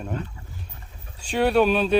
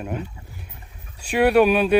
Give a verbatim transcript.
수요도 없는데